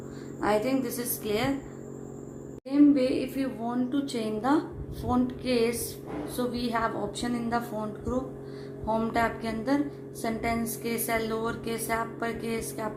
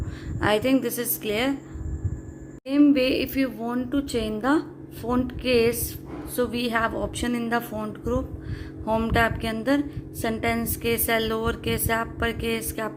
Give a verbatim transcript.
I think this is clear. Same way, if you want to change the font case, so we have option in the font group. Home tab के अंदर sentence case है, lower case है, upper case, capital